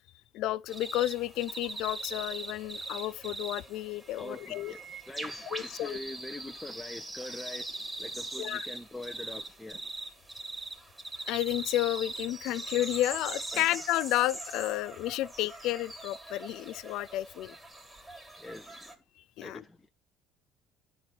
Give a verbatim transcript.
Dogs, because we can feed dogs uh, even our food, what we eat, what we Okay. Rice. It's so, uh, very good for rice. Curd rice, like the food we yeah, can provide the dogs here. I think so. We can conclude here. Cat or dog, uh, we should take care it properly. Is what I feel. Yes, I Yeah. do.